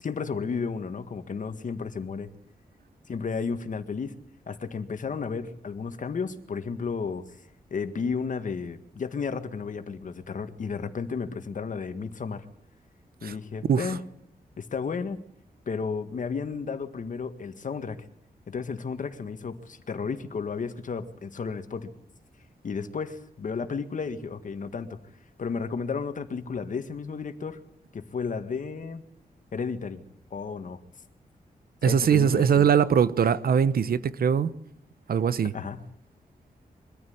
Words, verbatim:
siempre sobrevive uno, ¿no? Como que no siempre se muere, siempre hay un final feliz, hasta que empezaron a ver algunos cambios. Por ejemplo, eh, vi una de, ya tenía rato que no veía películas de terror y de repente me presentaron la de Midsommar y dije, eh, Uf, está buena, pero me habían dado primero el soundtrack. Entonces el soundtrack se me hizo pues, sí, terrorífico, lo había escuchado en, solo en Spotify. Y después veo la película y dije, ok, no tanto. Pero me recomendaron otra película de ese mismo director, que fue la de Hereditary. Oh, no. esa Esa sí, esa, es- película, esa es la de la productora A veintisiete, creo, algo así. ajá,